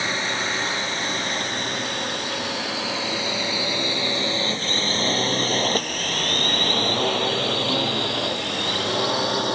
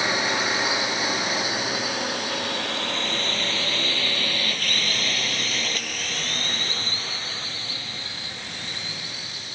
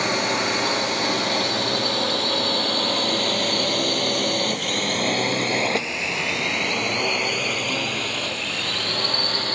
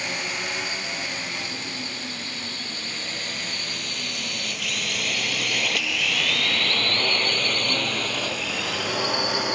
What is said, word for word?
(no speech)